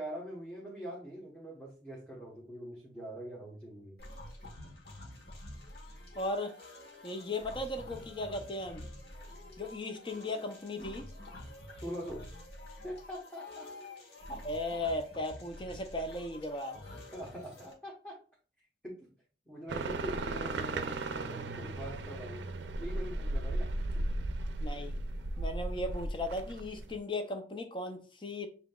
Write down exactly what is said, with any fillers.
ग्यारह में हुई है, मैं भी याद नहीं, लेकिन मैं बस गैस कर रहा हूँ, कोई उन्नीस सौ ग्यारह ग्यारह में चाहिए। और ये पता है तेरे को कि क्या कहते हैं, जो ईस्ट इंडिया कंपनी थी सोलह सौ ए पूछने से पहले ही जवाब नहीं, मैंने ये पूछ रहा था कि ईस्ट इंडिया कंपनी कौन सी